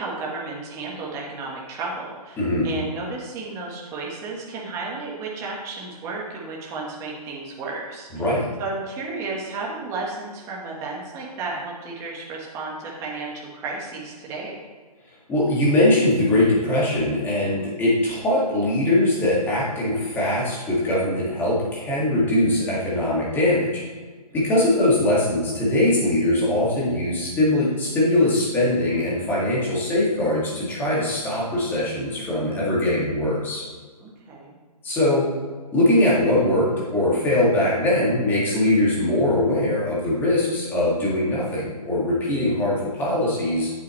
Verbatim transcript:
how governments handled economic trouble. Hmm. And noticing those choices can highlight which actions work and which ones make things worse. Right. So I'm curious, how do lessons from events like that help leaders respond to financial crises today? Well, you mentioned the Great Depression, and it taught leaders that acting fast with government help can reduce economic damage. Because of those lessons, today's leaders often use stimul- stimulus spending and financial safeguards to try to stop recessions from ever getting worse. Okay. So, looking at what worked or failed back then makes leaders more aware of the risks of doing nothing or repeating harmful policies